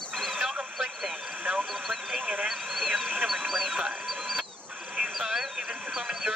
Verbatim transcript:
No conflicting. No conflicting. It is T O C number twenty-five. two five, given to form